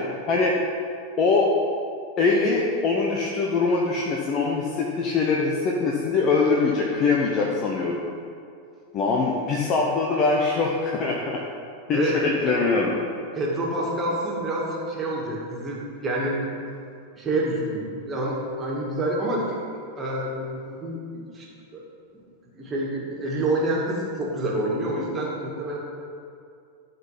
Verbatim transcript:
Hani o Ellie onun düştüğü duruma düşmesin, onun hissettiği şeyleri hissetmesin diye öldürmeyecek, kıyamayacak sanıyorum. Lan bir sapladı, ben şok. Hiç beklemiyordum. Pedro Pascal'sız biraz şey olacak, dizi yani şeye düştüm. Yani aynı güzel ama e, şey Ellie'yi oynayan kız çok güzel oynuyor. O yüzden